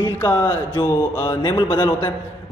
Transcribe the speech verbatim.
wheel का जो नेमल बदल होता है